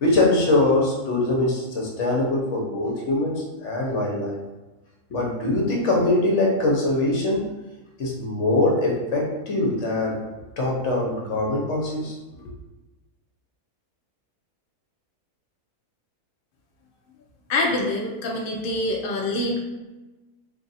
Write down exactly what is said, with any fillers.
which ensures tourism is sustainable for both humans and wildlife. But do you think community led conservation is more effective than top down government policies? I believe community uh, lead